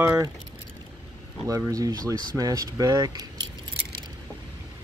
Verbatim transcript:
The lever's usually smashed back.